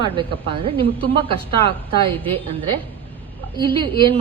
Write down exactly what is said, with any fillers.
ಮಾಡಬೇಕಪ್ಪ ಅಂದರೆ ನಿಮಗೆ ತುಂಬ ಕಷ್ಟ ಆಗ್ತಾ ಇದೆ ಅಂದರೆ ಇಲ್ಲಿ ಏನು